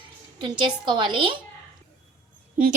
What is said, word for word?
తుంచేసుకోవాలి.